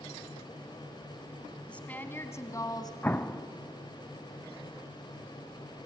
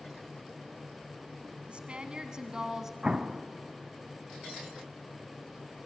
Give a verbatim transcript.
Spaniards and Gauls